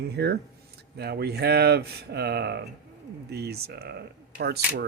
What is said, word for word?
Here. Now we have uh, these uh, parts where